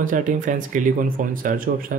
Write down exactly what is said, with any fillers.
कौन सा team fans के लिए कौन फोन सर्च ऑप्शन